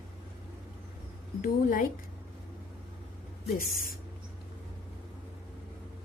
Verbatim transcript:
do like this.